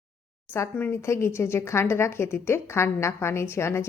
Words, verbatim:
સાત મિનિટ થઈ ગઈ છે. જે ખાંડ રાખી હતી તે ખાંડ નાખવાની છે અને